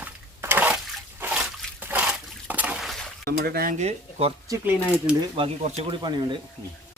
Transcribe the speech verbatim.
നമ്മുടെ ടാങ്ക് കുറച്ച് ക്ലീൻ ആയിട്ടുണ്ട്, ബാക്കി കുറച്ചുകൂടി പണിയുണ്ട്.